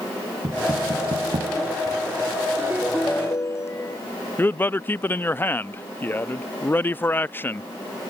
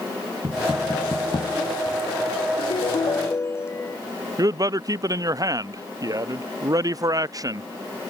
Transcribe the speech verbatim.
You had better keep it in your hand, he added, ready for action.